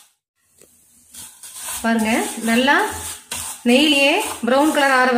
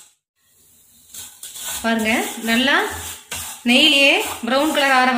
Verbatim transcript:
பாருங்க நல்லா நெய்யிலே brown colour ஆற